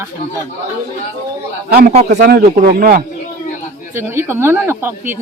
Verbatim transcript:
ถ้ามันก็กระชั้นให้ดูกรงเนาะจึงอีกก็มันน่ะกองกิน